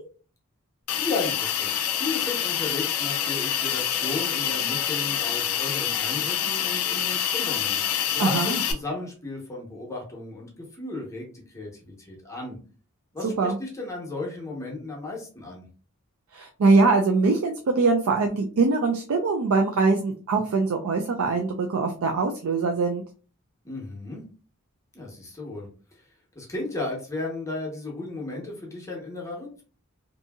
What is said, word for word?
Ja, viele sind unterwegs nach der Inspiration in der Mischung aus äußeren Eindrücken und inneren Stimmungen. Ja, Aha, das Zusammenspiel von Beobachtung und Gefühl regt die Kreativität an. Was spricht super. dich denn an solchen Momenten am meisten an? Na ja, also mich inspirieren vor allem die inneren Stimmungen beim Reisen, auch wenn so äußere Eindrücke oft der Auslöser sind. Mhm. Ja, siehst du wohl. Das klingt ja, als wären da ja diese ruhigen Momente für dich ein innerer